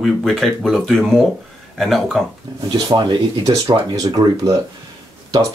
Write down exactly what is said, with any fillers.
we, we're capable of doing more, and that will come. And just finally, it, it does strike me as a group that